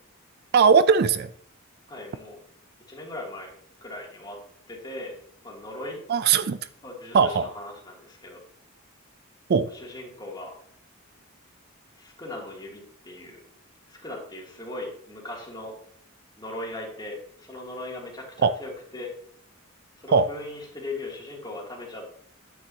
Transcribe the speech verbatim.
あ、終わってるんですね。はい、もういちねんぐらい前くらいに終わってて、まあ、呪いあ、そうなんだ。は呪術師のはあはあ。話なんですけど、ほう。主人公がスクナの指っていうスクナっていうすごい昔の呪いがいて、その呪いがめちゃくちゃは強くて、それを封印してる指を主人公が食べちゃっ